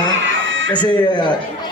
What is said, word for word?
Kasi